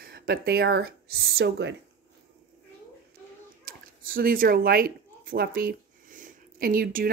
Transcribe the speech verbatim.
but they are so good. So these are light, fluffy, and you do not